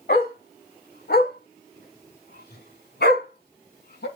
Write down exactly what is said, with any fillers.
(no speech)